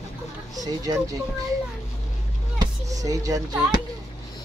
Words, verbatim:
Say Jan Jig. Say Jan Jig.